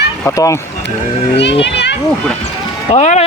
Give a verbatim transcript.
ปลาตองโอ้โหอ๋อ